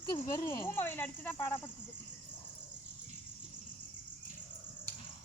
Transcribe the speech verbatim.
ஊமை வெயில் அடிச்சு தான் பாடப்படுத்துது.